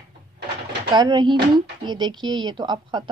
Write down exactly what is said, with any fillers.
कर रही हूँ। ये देखिए, ये तो अब ख़त्म